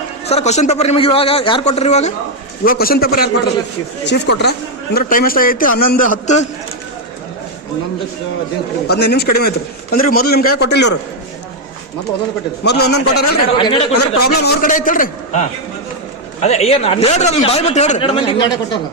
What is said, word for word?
Sir question paper ನಿಮಗೆ ಇವಾಗ ಯಾರು ಕೊಟ್ಟರು? ಇವಾಗ ಇವಾಗ ಕ್ವಶನ್ ಪೇಪರ್ ಯಾರು ಕೊಟ್ಟರು? ಚೀಫ್ ಕೊಟ್ರ? ಅಂದ್ರೆ ಟೈಮ್ ಎಷ್ಟಾಗೈತಿ? ಹನ್ನೊಂದು ಹತ್ತು ಹದಿನೈದು ನಿಮಿಷ ಕಡಿಮೆ ಐತ್ರಿ. ಅಂದ್ರೆ ಮೊದಲು ನಿಮ್ಮ ಕೈ ಕೊಟ್ಟಿಲ್ಲ ಇವರು, ಮೊದಲು ಒಂದೊಂದು ಕೊಟ್ಟಾರ. ಪ್ರಾಬ್ಲಮ್ ಅವ್ರ ಕಡೆ ಐತಲ್ರಿ? ಹೇಳ್ರಿ ಬಾಯ್ ಬಿಟ್ಟು ಹೇಳ್ರಿ.